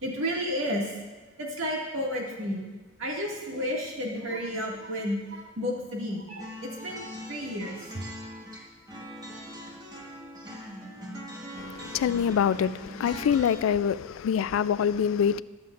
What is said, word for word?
It really is. It's like poetry. I just wish he'd hurry up with book three. It's been three years. Tell me about it. I feel like I w- we have all been waiting.